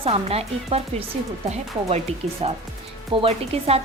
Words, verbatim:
सामना एक बार फिर से होता है पॉवर्टी के साथ। पॉवर्टी के साथ